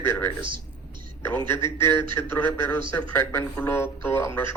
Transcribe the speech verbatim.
বের হয়ে গেছে এবং যেদিক দিয়ে ছিদ্র হয়ে বের হয়েছে ফ্র্যাগমেন্ট গুলো তো আমরা